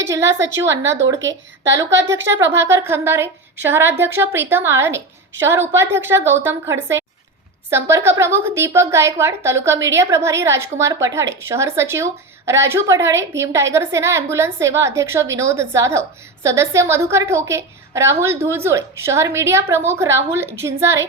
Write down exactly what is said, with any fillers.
जिल्हा सचिव अण्णा दोडके, तालुकाध्यक्ष प्रभाकर खंदारे, शहराध्यक्ष प्रीतम आळणे, शहर उपाध्यक्ष गौतम खडसे, संपर्क प्रमुख दीपक गायकवाड, तालुका मीडिया प्रभारी राजकुमार पठाडे, शहर सचिव राजू पठाडे, भीम टायगर सेना एम्ब्युलन्स सेवा अध्यक्ष विनोद जाधव, सदस्य मधुकर ठोके, राहुल धुळजुळे, शहर मीडिया प्रमुख राहुल झिंजारे,